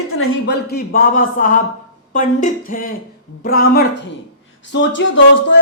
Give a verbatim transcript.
नहीं बल्कि बाबा साहब पंडित थे, ब्राह्मण थे। सोचियो दोस्तों,